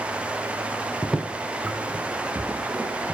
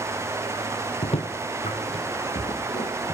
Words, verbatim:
(no speech)